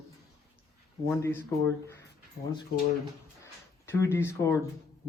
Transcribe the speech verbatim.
one D scored, one scored, two D scored,